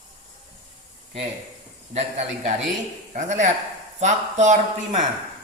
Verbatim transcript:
Oke, sudah kita lingkari. Sekarang kita lihat faktor prima.